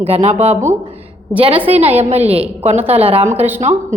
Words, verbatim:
గన్నాబాబు, Janasena MLA Konathala Ramakrishna,